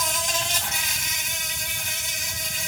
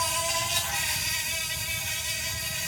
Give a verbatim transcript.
(no speech)